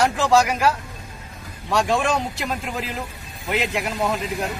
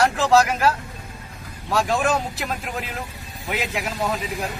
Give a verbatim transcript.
దాంట్లో భాగంగా మా గౌరవ ముఖ్యమంత్రి వర్యులు వైఎస్ జగన్మోహన్ రెడ్డి గారు